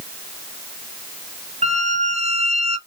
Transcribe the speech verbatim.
(no speech)